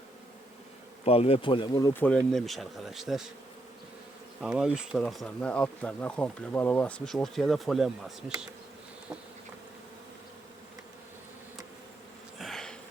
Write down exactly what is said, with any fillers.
Bal ve polen. Bunu polenlemiş arkadaşlar. Ama üst taraflarına, altlarına komple balı basmış. Ortaya da polen basmış.